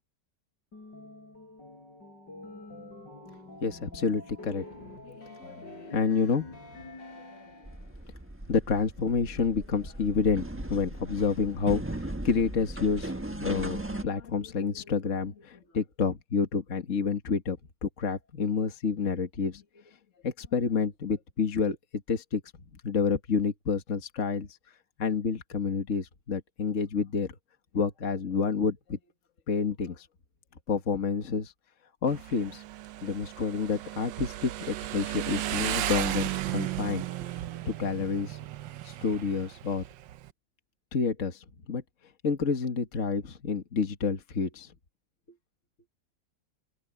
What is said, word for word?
Yes, absolutely correct. And you know, the transformation becomes evident when observing how creators use uh, platforms like Instagram, TikTok, YouTube, and even Twitter to craft immersive narratives, experiment with visual aesthetics, develop unique personal styles, and build communities that engage with their work as one would with paintings, performances, or films, demonstrating that artistic expression is no longer confined to galleries, studios, or theaters, but increasingly thrives in digital feeds.